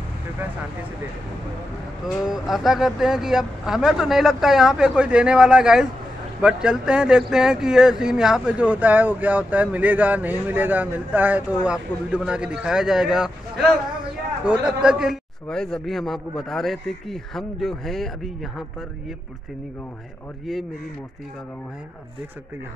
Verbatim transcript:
कृपया शांति से दे दें। तो आशा करते हैं कि अब हमें तो नहीं लगता यहाँ पे कोई देने वाला है गाइस, बट चलते हैं देखते हैं कि ये सीन यहाँ पे जो होता है वो क्या होता है, मिलेगा नहीं मिलेगा, मिलता है तो आपको वीडियो बना के दिखाया जाएगा। तो तब तक के लिए गाइस अभी हम आपको बता रहे थे कि हम जो हैं अभी यहाँ पर, ये पुरसेनी गांव है और ये मेरी मौसी का गांव है। आप देख सकते हैं यहाँ